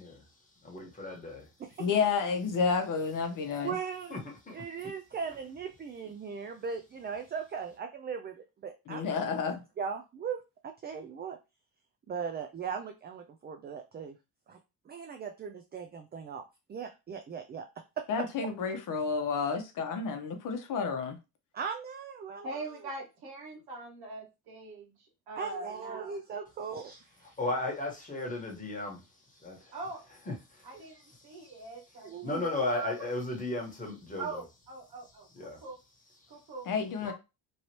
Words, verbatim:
I'm waiting for that day. Yeah, exactly. Would not be nice. Well, it is kind of nippy in here, but you know it's okay. I can live with it. But I yeah. y'all, woo, I tell you what. But uh, yeah, I'm looking. I'm looking forward to that too. Like, man, I got to turn this daggum thing off. Yeah, yeah, yeah, yeah. Gotta take a break for a little while. Scott, I'm having to put a sweater on. I know. Well, hey, we got Terrence on the stage. Uh, I know. He's so cool. Oh, I, I shared in a D M. Oh, I didn't see it. No, no, no. I, I it was a D M to JoJo. Oh, oh, oh, oh. Yeah. Cool, cool, cool. How you doing?